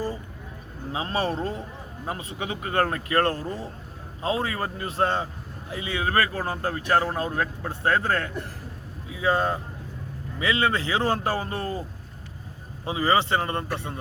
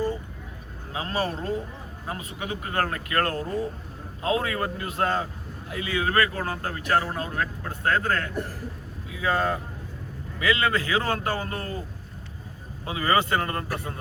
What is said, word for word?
ನಮ್ಮವರು, ನಮ್ಮ ಸುಖ ದುಃಖಗಳನ್ನ ಕೇಳೋರು, ಅವರು ಇವತ್ತು ದಿವಸ ಇಲ್ಲಿ ಇರಬೇಕು ಅನ್ನೋಂಥ ವಿಚಾರವನ್ನು ಅವರು ವ್ಯಕ್ತಪಡಿಸ್ತಾ ಇದ್ದರೆ, ಈಗ ಮೇಲಿನಿಂದ ಹೇರುವಂಥ ಒಂದು ಒಂದು ವ್ಯವಸ್ಥೆ ನಡೆದಂಥ ಸಂದರ್ಭ